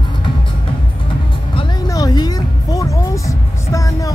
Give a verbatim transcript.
Alleen al hier voor ons staan